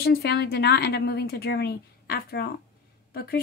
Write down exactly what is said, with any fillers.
Christian's family did not end up moving to Germany after all, but Christian